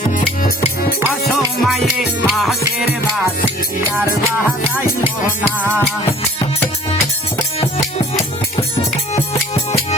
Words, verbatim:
অসময়ে মাসের বাসি আর বাজাইল না।